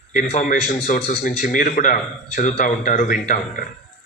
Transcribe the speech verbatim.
Information sources నుంచి మీరు కూడా చదువుతూ ఉంటారు, వింటూ ఉంటారు.